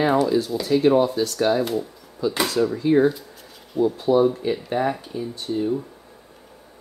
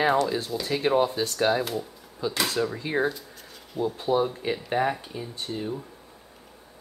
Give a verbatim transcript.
Now is we'll take it off this guy, we'll put this over here, we'll plug it back into